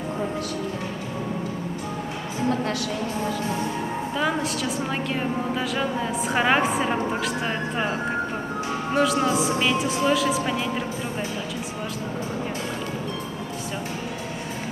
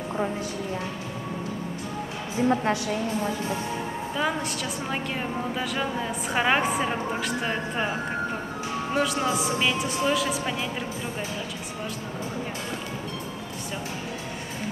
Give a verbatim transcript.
кроме жилья? Взаимоотношения, может быть? Да, но сейчас многие молодожены с характером, так что это как бы нужно суметь услышать, понять друг друга. Это очень сложно, как мне. Это все.